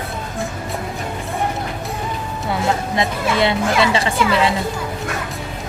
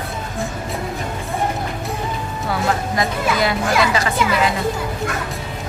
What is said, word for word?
Oh, ma nat yan. Maganda kasi may ano.